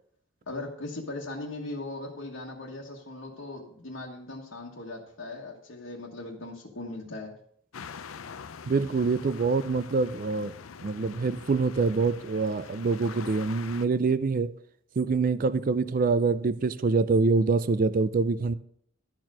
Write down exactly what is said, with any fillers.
अगर किसी परेशानी में भी हो, अगर कोई गाना बढ़िया सा सुन लो तो दिमाग एकदम शांत हो जाता है, अच्छे से मतलब एकदम सुकून मिलता है। बिल्कुल, ये तो बहुत मतलब अ, मतलब हेल्पफुल होता है बहुत अ, लोगों के लिए, मेरे लिए भी है। क्योंकि मैं कभी कभी थोड़ा अगर डिप्रेस्ड हो जाता हूँ या उदास हो जाता हूँ तो भी